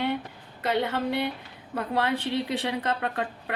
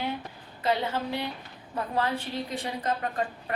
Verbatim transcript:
कल हमने भगवान श्री कृष्ण का प्रकट